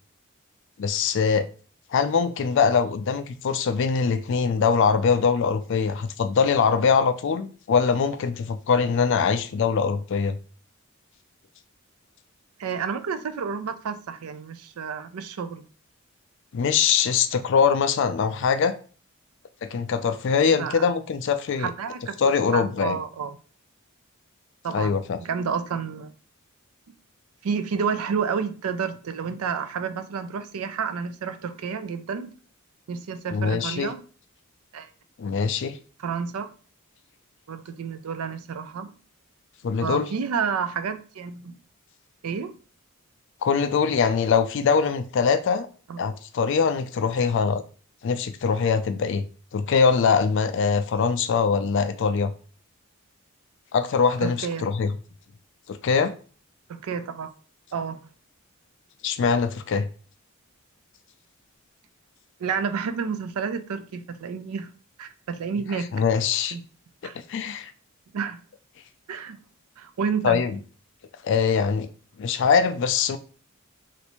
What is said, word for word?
بس آه، هل ممكن بقى لو قدامك الفرصة بين الاتنين، دولة عربية ودولة أوروبية، هتفضلي العربية على طول ولا ممكن تفكري إن أنا أعيش في دولة أوروبية؟ آه، انا ممكن اسافر اوروبا اتفسح يعني، مش آه، مش شغل. مش استقرار مثلا أو حاجة، لكن كترفيهيا كده لا، ممكن تسافري حباها تختاري كفسحه، أوروبا يعني. اه اه. أيوة طبعا فاهم. الكلام ده اصلا في في دول حلوه قوي تقدر ت- لو انت حابب مثلا تروح سياحه. انا نفسي اروح تركيا جدا، نفسي اسافر ماشي. ايطاليا، ماشي. فرنسا برضو دي من الدول اللي انا نفسي اروحها. كل دول. ففيها حاجات يعني. ايه. كل دول يعني لو في دولة من التلاتة هتختاريها إنك تروحيها، نفسك تروحيها تبقى إيه؟ تركيا ولا ألم... آه، فرنسا ولا إيطاليا؟ أكتر واحدة نفسك تركيا. تروحيها. تركيا؟ تركيا طبعا. اه. اشمعنى تركيا؟ لا، انا بحب المسلسلات التركي، فتلاقيني فتلاقيني هناك. ماشي. وانت. طيب. آه يعني مش عارف، بس